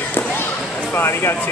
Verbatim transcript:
That's fine, you got two.